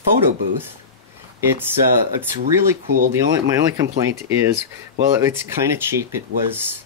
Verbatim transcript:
photo booth. It's uh, it's really cool. The only my only complaint is, well, it's kind of cheap. It was